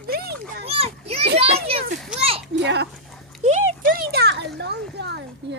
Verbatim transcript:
doing that. Your dog just split. Yeah. He is doing that a long time. Yeah.